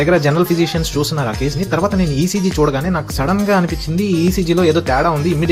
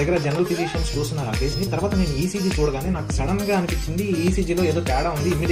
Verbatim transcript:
దగ్గర general physicians చూస్తున్నారు ఆ కేసుని. తర్వాత నేను ఈసీజీ చూడగానే నాకు సడన్ గా అనిపించింది ఈసీజీలో ఏదో తేడా ఉంది.